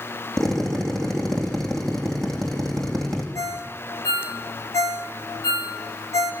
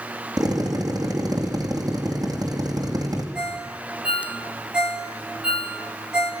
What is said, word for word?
(no speech)